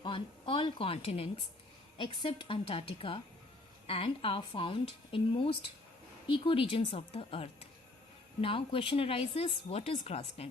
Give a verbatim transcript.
on all continents except Antarctica and are found in most ecoregions of the earth. Now question arises, what is grassland?